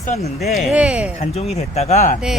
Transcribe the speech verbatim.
했었는데 네. 단종이 됐다가 네.